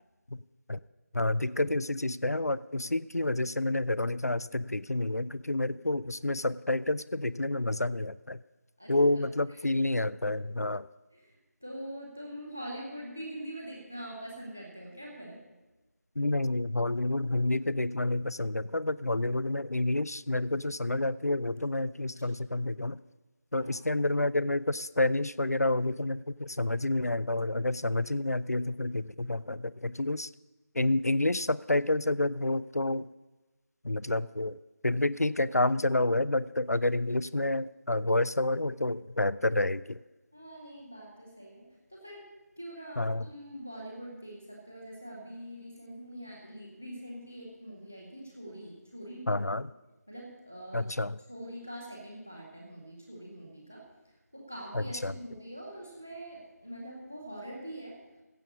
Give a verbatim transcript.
हाँ, दिक्कत ही उसी चीज़ पे है और उसी की वजह से मैंने वेरोनिका आज तक देखी नहीं है क्योंकि मेरे को उसमें सबटाइटल्स पे देखने में मज़ा नहीं आता है। वो मतलब फ़ील नहीं आता है। हाँ। नहीं, नहीं, हॉलीवुड हिंदी पे देखना नहीं पसंद करता बट हॉलीवुड में इंग्लिश मेरे को जो समझ आती है वो तो मैं एटलीस्ट कम से कम देखता हूँ। तो इसके अंदर में अगर मेरे को स्पेनिश वगैरह होगी तो मेरे को कुछ समझ ही नहीं आएगा और अगर समझ ही नहीं आती है तो फिर देखने क्या फ़ायदा? एटलीस्ट इन इंग्लिश सबटाइटल्स अगर हो तो मतलब फिर भी ठीक है, काम चला हुआ है बट अगर इंग्लिश में अ, वॉइस ओवर हो तो बेहतर रहेगी। हाँ, हाँ, हाँ। अच्छा, अच्छा।